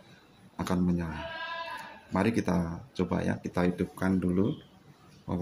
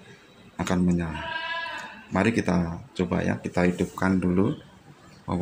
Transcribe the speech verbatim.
akan menyala. Mari kita coba ya, kita hidupkan dulu